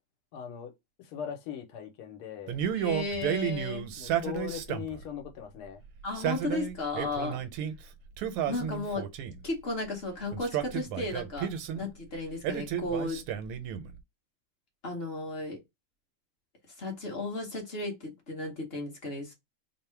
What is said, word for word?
あの、素晴らしい体験 The で、New York Daily へえ。News もう強 Saturday 烈に印 Stumper. 象に残ってますね。あ、本当です Saturday, April か。 nineteenth, なんかもう 2014. 結構なんかその観光地化と Constructed し by てなん Doug かなんて Peterson, 言ったらいいんですかね。edited こ by う Stanley Newman. あのサチオーバーサチュレイテッドってなんて言ったらいいんですかね。